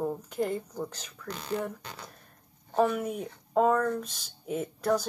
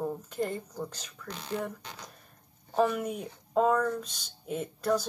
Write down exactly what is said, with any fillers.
Old cape looks pretty good. On the arms, it doesn't